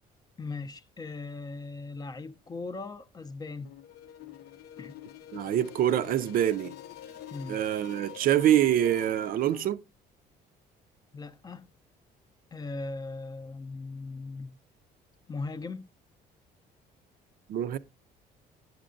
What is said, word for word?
ماشي. آه... لعيب كورة اسباني. لعيب كورة اسباني. مم. آه، تشافي آه، الونسو. لا. آه... مهاجم. مهاجم.